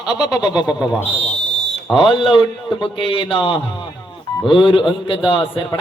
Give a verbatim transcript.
ಅಬ್ಬಬ್ಬಬ್ಬಬ್ಬಬ್ಬ all out ಮುಖೇನ ಮೂರು ಅಂಕದ ಸೇರ್ಪಡೆ.